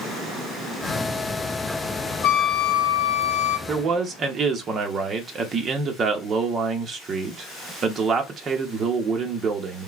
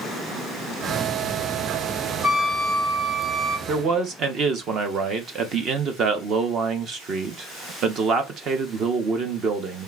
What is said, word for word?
There was, and is when I write, at the end of that low-lying street, a dilapidated little wooden building